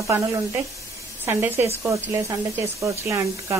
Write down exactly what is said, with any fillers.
పనులు ఉంటే Sunday చేసుకోవచ్చులే Sunday చేసుకోవచ్చులే అంట